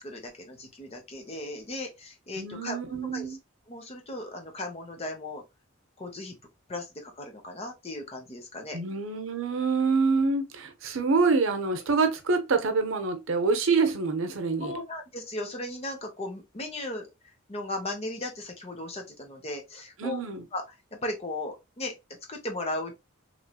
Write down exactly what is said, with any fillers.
作るだけの時給だけで、で、えっと、買い物とかにもうすると、あの、買い物代も交通費ププラスでかかるのかなっていう感じですかうね。ーん。すごい、あの、人が作った食べ物って美味しいですもんね、それに。そうなんですよ。それになんかこう、メニューのがマンネリだって先ほどおっしゃってたので、こう、うん。まあ、やっぱりこう、ね、作ってもらう